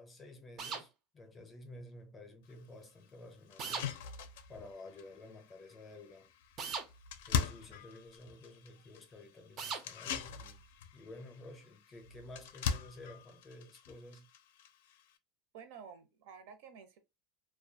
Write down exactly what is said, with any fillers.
seis meses, de aquí a seis meses me parece un tiempo bastante razonable para ayudarle a matar esa deuda. Pero sí, siento que esos son los dos objetivos que ahorita mismo están ahí. Y bueno, Roche, ¿qué, qué más piensas hacer aparte de esas cosas? Bueno, ahora que me